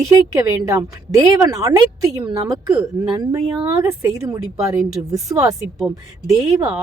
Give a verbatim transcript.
திகைக்க வேண்டாம், தேவன் அனைத்தையும் நமக்கு நன்மையாக செய்து முடிப்பார் என்று விசுவாசிப்போம். தேவ